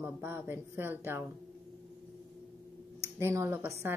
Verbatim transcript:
above and fell down. Then all of a sudden,